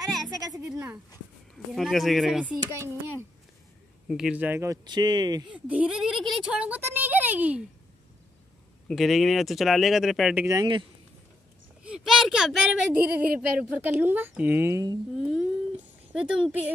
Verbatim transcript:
अरे ऐसे कैसे गिरना, गिरना कैसे गिरेगा, सीखा ही नहीं है। गिर जाएगा बच्चे, धीरे धीरे के लिए छोड़ूंगा तो नहीं गिरेगी। गिरेगी नहीं तो चला लेगा, तेरे पैर टिक जाएंगे। पैर क्या, पैर में धीरे धीरे पैर ऊपर कर लूंगा। तो तुम